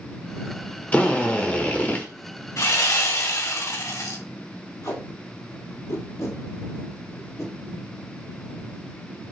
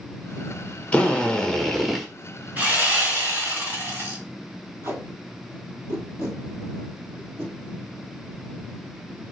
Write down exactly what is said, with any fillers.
(no speech)